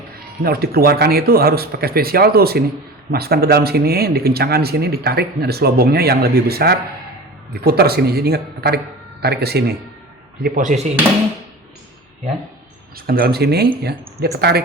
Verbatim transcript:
Ini harus dikeluarkan, itu harus pakai spesial tuh sini. Masukkan ke dalam sini, dikencangkan di sini, ditarik. Ini ada selobongnya yang lebih besar, diputar sini. Jadi tarik tarik ke sini. Jadi posisi ini ya, masukkan dalam sini ya, dia ketarik.